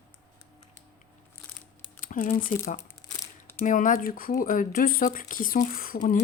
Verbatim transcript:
Je ne sais pas. Mais on a du coup euh, deux socles qui sont fournis.